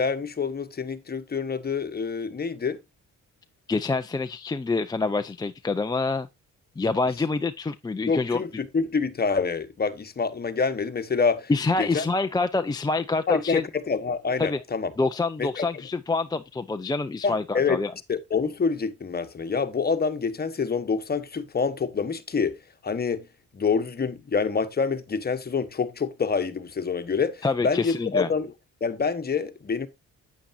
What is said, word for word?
Vermiş olduğunuz teknik direktörün adı e, neydi? Geçen seneki kimdi Fenerbahçe teknik adamı? Yabancı mıydı, Türk müydü? İlk Yok, önce Türk'tü, o... Türk'tü bir tane. Bak ismi aklıma gelmedi. Mesela İsmail, geçen... İsmail Kartal, İsmail Kartal. İsmail şey... Kartal, ha, aynen, tabii, tamam. doksan doksan küsür puan topladı canım İsmail Kartal. Evet, ya. işte onu söyleyecektim ben sana. Ya bu adam geçen sezon doksan küsür puan toplamış ki hani doğru düzgün yani maç vermedik. Geçen sezon çok çok daha iyiydi bu sezona göre. Tabii, bence kesinlikle. Bu adam, yani bence benim